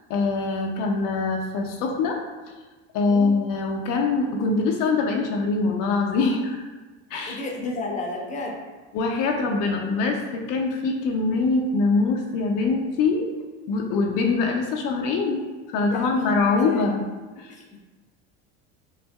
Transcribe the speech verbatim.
آآ كان في السخنة إمم. آآ وكان كنت لسه والدة بقى لي شهرين والله العظيم. ب لا، لا، لا بجد؟ وحياة ربنا، بس كان في كمية ناموس يا بنتي و والBaby بقى لسه شهرين، فأنا لا طبعًا مين مرعوبة.